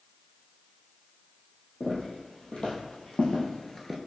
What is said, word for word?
(no speech)